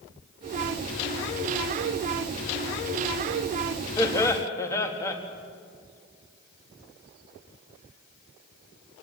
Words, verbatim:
(no speech)